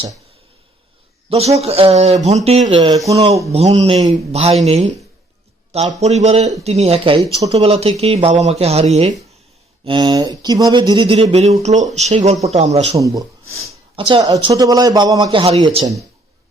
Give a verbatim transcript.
দর্শক, বোনটির কোনো বোন নেই, ভাই নেই, তার পরিবারে তিনি একাই। ছোটবেলা থেকেই বাবা মাকে হারিয়ে কিভাবে ধীরে ধীরে বেড়ে উঠলো সেই গল্পটা আমরা শুনবো। আচ্ছা, ছোটবেলায় বাবা মাকে হারিয়েছেন,